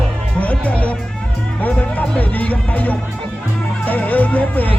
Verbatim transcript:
เหมือนกันเลยโมเมนตัมไม่ดีกับไปหยกเตะเองล้มเอง